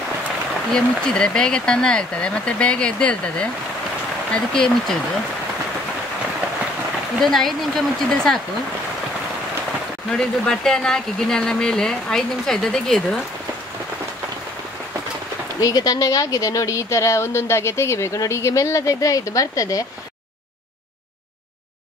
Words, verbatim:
ಈಗ ಮುಚ್ಚಿದರೆ ಬೇಗ ತನ್ನ ಆಗ್ತದೆ ಮತ್ತು ಬೇಗ ಎದ್ದೇಳ್ತದೆ, ಅದಕ್ಕೆ ಮುಚ್ಚೋದು. ಇದೊಂದು ಐದು ನಿಮಿಷ ಮುಚ್ಚಿದರೆ ಸಾಕು. ನೋಡಿ, ಇದು ಬಟ್ಟೆಯನ್ನು ಹಾಕಿ ಗಿಣ್ಣೆಲ್ಲ ಮೇಲೆ ಐದು ನಿಮಿಷ ಇದ್ದ ತೆಗೆಯೋದು. ಈಗ ತಣ್ಣಗಾಗಿದೆ ನೋಡಿ, ಈ ಥರ ಒಂದೊಂದಾಗಿ ತೆಗಿಬೇಕು ನೋಡಿ. ಈಗ ಮೆಲ್ಲ ತೆಗೆದ್ರೆ ಆಯಿತು, ಬರ್ತದೆ.